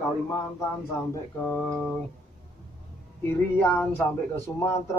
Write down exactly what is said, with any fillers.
Kalimantan sampai ke Irian sampai ke Sumatera.